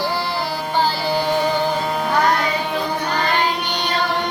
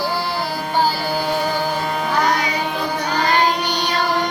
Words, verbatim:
(no speech)